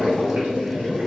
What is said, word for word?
(no speech)